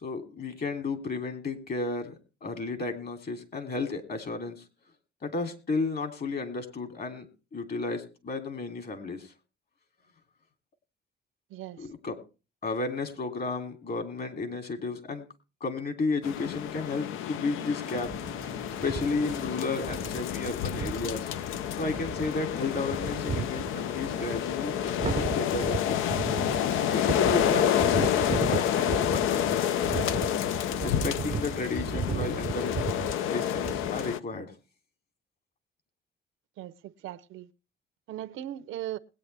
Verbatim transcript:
So we can do preventive care, early diagnosis, and health assurance that are still not fully understood and utilized by the many families. Yes. Co- Awareness program, government initiatives, and community education can help to bridge this gap, especially in rural and semi-urban areas. So I can say that health awareness in Indian families gradually becoming better, teaching children basic preventive habits, respecting the tradition while encouraging lessons are required. Yes, exactly. And I think uh,